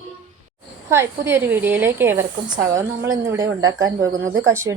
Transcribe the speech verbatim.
Hi, പുതിയൊരു വീഡിയോയിലേക്ക് ഏവർക്കും സ്വാഗതം. നമ്മൾ ഇന്നിവിടെ ഉണ്ടാക്കാൻ പോകുന്നത് കശുവണ്ടി